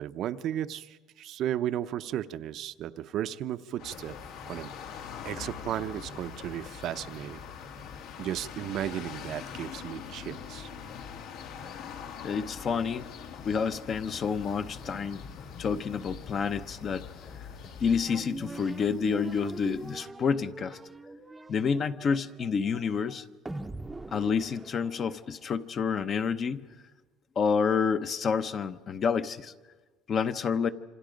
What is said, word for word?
But one thing it's uh, we know for certain is that the first human footstep on an exoplanet is going to be fascinating. Just imagining that gives me chills. It's funny, we have spent so much time talking about planets that it is easy to forget they are just the, the supporting cast. The main actors in the universe, at least in terms of structure and energy, are stars and, and galaxies. Planets are like